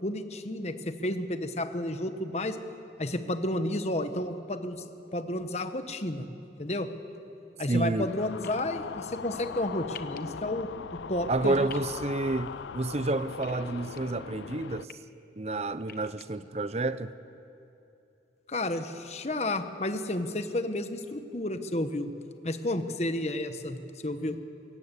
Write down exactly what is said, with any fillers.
bonitinho, né? Que você fez no P D C A, planejou tudo mais. Aí você padroniza, ó. Então eu vou padronizar a rotina, entendeu? Aí Sim. você vai padronizar e você consegue ter uma rotina. Isso que é o, o top. Agora você, você já ouviu falar de lições aprendidas na, na gestão de projeto? Cara, já. Mas assim, eu não sei se foi da mesma estrutura que você ouviu. Mas como que seria essa que você ouviu?